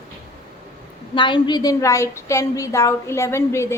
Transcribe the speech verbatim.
nine breathe in right, ten breathe out, eleven breathe in.